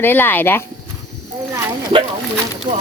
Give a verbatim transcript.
ได้หลายได้ได้หลายเนี่ยพวกเอามือกับพวก